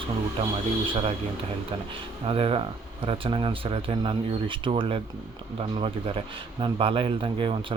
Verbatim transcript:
ಊಟ ಮಾಡಿ ಹುಷಾರಾಗಿ ಅಂತ ಹೇಳ್ತಾನೆ. ಅದೇ ರಚನೆಗೆ ಅನಿಸಿರುತ್ತೆ, ನಾನು ಇವ್ರು ಇಷ್ಟು ಒಳ್ಳೆಯ ದನ್ವಾಗಿದ್ದಾರೆ, ನಾನು ಬಾಲ ಹೇಳ್ದಂಗೆ ಒಂದು ಸಲ